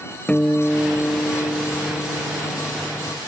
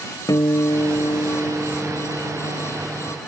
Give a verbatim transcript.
(no speech)